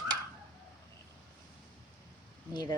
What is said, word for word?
นี่เลย